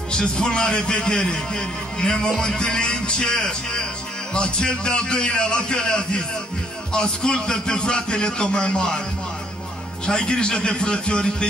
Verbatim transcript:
Și spun la revedere. Ne vom întâlni în cer. La cel de-al doilea, la fel a zis. Ascultă pe fratele tău mai mare. Și ai grijă de frățiorii tăi.